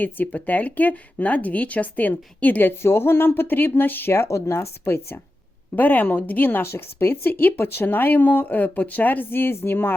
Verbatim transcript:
ці петельки на дві частинки. І для цього нам потрібна ще одна спиця. Беремо дві наших спиці і починаємо по черзі знімати